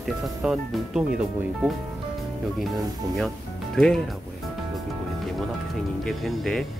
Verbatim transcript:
그때 샀던 물동이도 보이고, 여기는 보면 되라고 해요. 여기 보면 네모나게 생긴 게 된데,